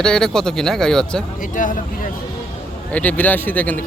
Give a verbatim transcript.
এটা এটা কত কিনা গাই বাচ্চা? এটা হলো বিরাশি। এটা বিরাশি দেখেন।